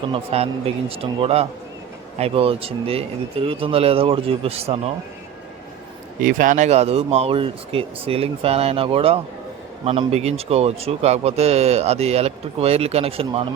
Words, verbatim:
ఉన్న ఫ్యాన్ బిగించడం కూడా అయిపోవచ్చింది. ఇది తిరుగుతుందో లేదో కూడా చూపిస్తాను. ఈ ఫ్యానే కాదు, మామూలు సీలింగ్ ఫ్యాన్ అయినా కూడా మనం బిగించుకోవచ్చు. కాకపోతే అది ఎలక్ట్రిక్ వైర్లు కనెక్షన్ మనమే